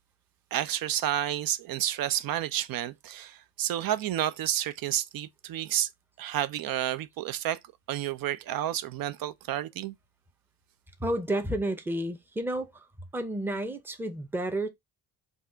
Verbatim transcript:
exercise, and stress management. So, have you noticed certain sleep tweaks having a ripple effect on your workouts or mental clarity? Oh, definitely. You know, on nights with better